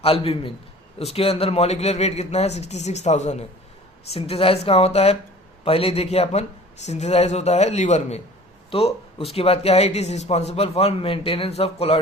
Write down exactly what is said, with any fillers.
Albumin, उसके अंदर molecular weight कितना है, सिक्सटी सिक्स थाउजेंड है। सिंथेसाइज कहाँ होता है, पहले देखिए अपन, सिंथेसाइज होता है लीवर में। तो उसके बाद क्या है, it is responsible for maintenance of colloid